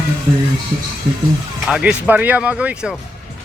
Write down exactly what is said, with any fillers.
Number sixty-two. Agis Barya mga gawiks, oh.